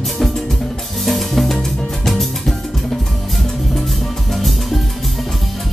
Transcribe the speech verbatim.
(no speech)